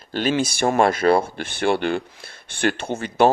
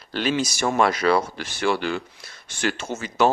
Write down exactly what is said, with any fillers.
L'émission majeure de C O deux se trouve dans